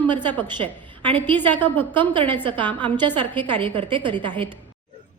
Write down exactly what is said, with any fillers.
नंबरचा पक्ष आहे आणि ती जागा भक्कम करण्याचं काम आमच्यासारखे कार्यकर्ते करीत आहेत.